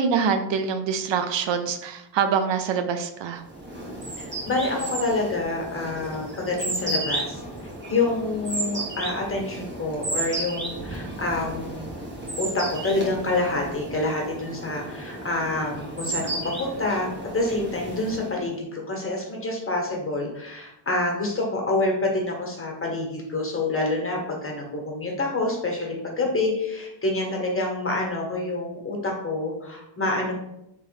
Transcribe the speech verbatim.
hina-handle yung distractions habang nasa labas ka? Bale ako talaga, ah, pagdating sa labas, yung, ah, atensyon ko or yung, um, utak ko talagang kalahati. Kalahati dun sa, um, kung saan ako papunta, at the same time dun sa paligid ko. Kasi as much as possible, ah, gusto ko aware pa din ako sa paligid ko. So, lalo na pagka nagco-commute ako, especially 'pag gabi, ganyan talagang maano ko yung utak ko, maano